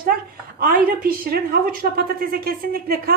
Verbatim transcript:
Ayrı pişirin. Havuçla patatese kesinlikle